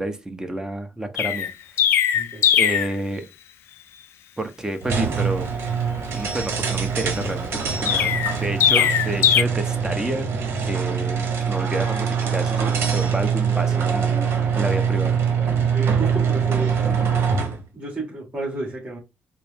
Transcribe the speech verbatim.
a distinguir la, la cara mía. Eh, porque, pues sí, pero pues no, porque no me interesa realmente. De hecho, de hecho detestaría que me volviera famoso y que ya se me se vuelva algo fácil en la vida privada. Yo siempre, por eso decía que no.